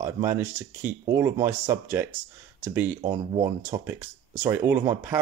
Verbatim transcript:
I've managed to keep all of my subjects to be on one topic. Sorry, all of my